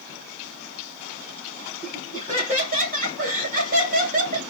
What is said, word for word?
(no speech)